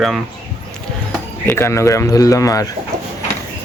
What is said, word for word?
গ্রাম একান্ন গ্রাম ধরলাম আর